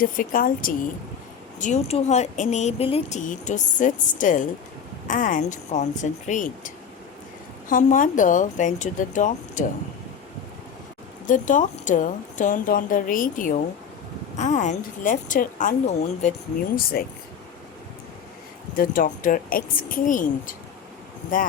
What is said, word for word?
difficulty due to her inability to sit still and concentrate. Her mother went to the doctor. The doctor turned on the radio and left her alone with music. The doctor exclaimed that